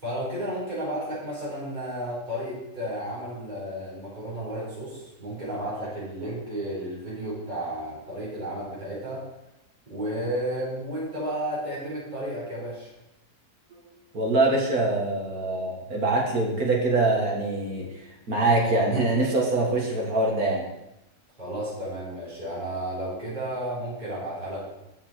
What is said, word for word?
فلو كده انا ممكن ابعت لك مثلا آه، طريقة آه، عمل آه، المكرونة الوايت صوص. ممكن ابعت لك اللينك للفيديو بتاع طريقة العمل بتاعتها و... وانت بقى تعتمد طريقك يا باشا. والله يا باشا ابعت لي وكده كده يعني، معاك يعني. انا نفسي اصلا اخش في الحوار ده يعني. خلاص تمام ماشي، انا لو كده ممكن ابعتها لك